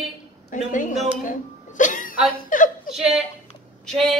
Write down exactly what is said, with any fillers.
Num num. Uh, che che.